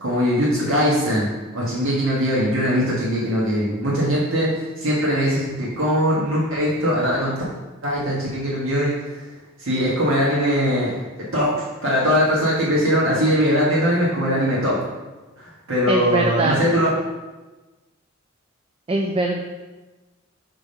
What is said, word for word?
como Jujutsu Kaisen o Shingeki no Kyojin. Yo no he visto Shingeki no Kyojin. Mucha gente siempre me dice que como nunca he visto Attack on Titan, Shingeki no Kyojin. Sí, es como el anime top. Para todas las personas que crecieron así de mi edad de anime es como el anime top. Es Pero no sé, verdad, tú lo... es verdad.